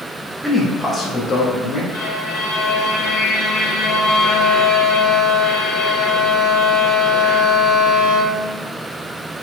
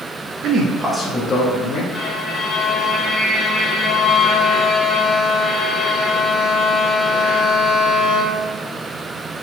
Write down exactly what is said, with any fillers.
Any possible dog in here?